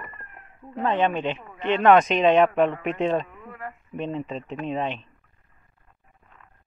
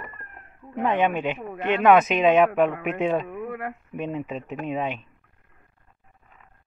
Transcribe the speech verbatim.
No, ya mire. Jugando, no, sí, ya, pero Lupita bien entretenida ahí.